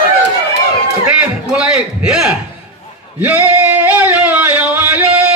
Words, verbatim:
Oke, mulai. Ya. Yo.